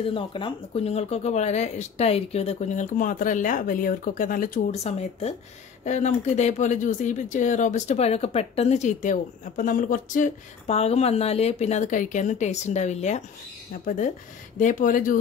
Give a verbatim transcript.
ഇത് നോക്കണം. കുഞ്ഞുങ്ങൾക്കൊക്കെ വളരെ ഇഷ്ടമായിരിക്കും ഇത്. കുഞ്ഞുങ്ങൾക്ക് മാത്രമല്ല വലിയവർക്കൊക്കെ നല്ല ചൂട് സമയത്ത് നമുക്ക് ഇതേപോലെ ജ്യൂസ്, ഈ റോബസ്റ്റ് പഴമൊക്കെ പെട്ടെന്ന് ചീത്തയാവും. അപ്പോൾ നമ്മൾ കുറച്ച് പാകം വന്നാൽ പിന്നെ അത് കഴിക്കാനും ടേസ്റ്റ് ഉണ്ടാവില്ല. അപ്പോൾ ഇത് ഇതേപോലെ ജ്യൂസ്